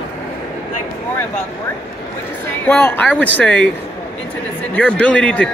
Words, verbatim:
Like more about work, would you say? Well, I would say into this industry, your ability to